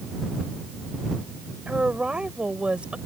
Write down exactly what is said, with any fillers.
Her arrival was